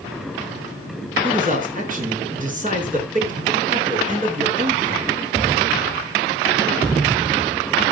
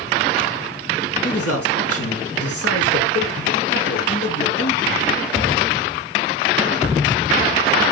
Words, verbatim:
The results action decides the fate of the people and of your own people.